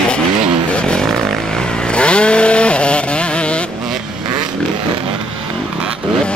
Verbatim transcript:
(no speech)